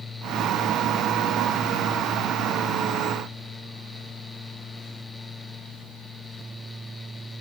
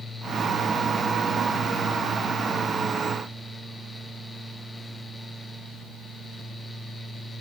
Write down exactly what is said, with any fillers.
(no speech)